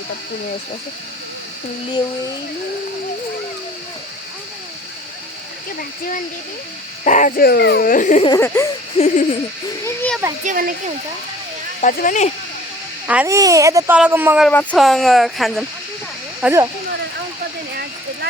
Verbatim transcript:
Tatlo niya kasi liwi. के भाँच्यो भने दिदी भाँच्यो दिदी यो भाँच्यो भने के हुन्छ भाँच्यो भने हामी यता तलको मगरमाछसँग खान्छौँ हजुर